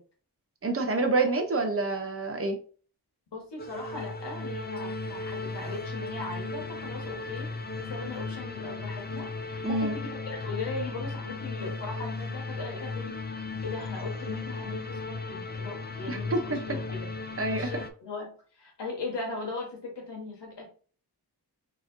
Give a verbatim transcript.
انتوا هتعملوا برايد ميدز ولا ايه؟ بصي بصراحة لأ، هي ما ما قالتش إن هي عايزة، فخلاص أوكي سيبنا الأوبشن براحتنا. ممكن تيجي امم. فجأة تقولي لي برضه صاحبتي الفرح عندنا كده، فجأة لقيتها تقول لي إيه ده، إحنا قلت إن إحنا هنلبس وايت ونتضايق يعني نلبس بيج أو كده. مش ايوه. اللي هو، قال إيه ده، أنا بدور في سكة تانية فجأة.